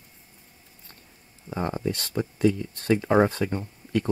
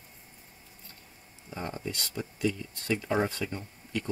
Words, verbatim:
uh, they split the sig R F signal